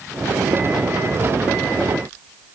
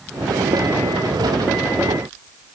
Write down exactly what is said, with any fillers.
(no speech)